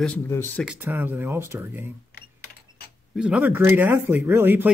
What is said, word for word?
Listen to those six times in the All-Star game. He was another great athlete, really. He played